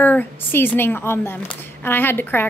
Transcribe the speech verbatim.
seasoning on them, and I had to crack